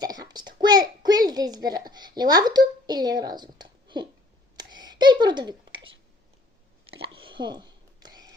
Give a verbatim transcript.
Capito. Que, quelli да избера лилавото или розовото. Хм. Да и по-рода ви го кажа.